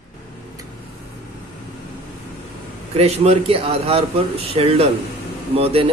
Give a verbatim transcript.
क्रेशमर के आधार पर शेल्डन महोदय ने